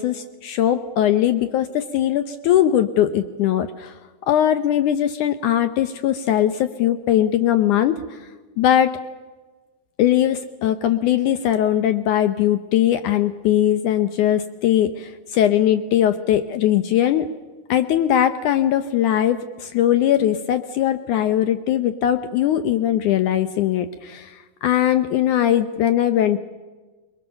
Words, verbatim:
this shop early because the sea looks too good to ignore. Or maybe just an artist who sells a few painting a month but lives uh, completely surrounded by beauty and peace and just the serenity of the region. I think that kind of life slowly resets your priority without you even realizing it. And you know, I when I went